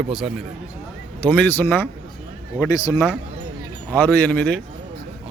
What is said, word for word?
ఒకసారి తొమ్మిది సున్నా ఒకటి సున్నా ఆరు ఎనిమిది